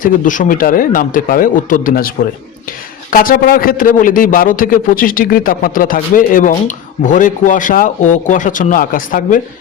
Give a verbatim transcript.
থেকে দুশো মিটারে নামতে পারে উত্তর দিনাজপুরে। কাঁচরাপাড়ার ক্ষেত্রে বলে দিই বারো থেকে পঁচিশ ডিগ্রি তাপমাত্রা থাকবে এবং ভোরে কুয়াশা ও কুয়াশাচ্ছন্ন আকাশ থাকবে।